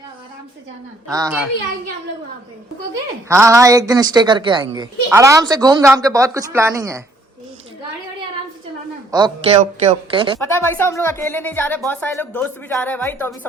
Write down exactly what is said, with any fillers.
आराम से जाना। हाँ हाँ भी आएंगे हम लोग वहाँ पे, रुकोगे? हाँ हाँ एक दिन स्टे करके आएंगे, आराम से घूम घाम के, बहुत कुछ प्लानिंग है। गाड़ी वाड़ी आराम से चलाना। Okay okay okay. पता है भाई साहब हम लोग अकेले नहीं जा रहे, बहुत सारे लोग दोस्त भी जा रहे हैं भाई, तो अभी